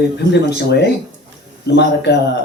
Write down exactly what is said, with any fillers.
Pemda man siya way, lumarag ka